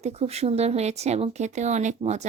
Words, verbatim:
দেখতে খুব সুন্দর হয়েছে এবং খেতেও অনেক মজা।